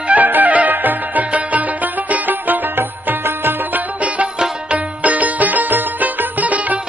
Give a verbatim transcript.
(no speech)